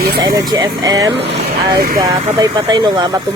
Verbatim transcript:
sa Energy F M ag uh, kabay patay no nga matum